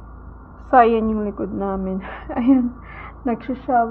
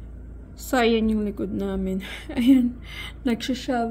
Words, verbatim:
Sayang yung likod namin. Ayan, nagsashower.